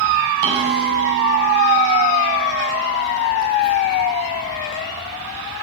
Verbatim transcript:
(no speech)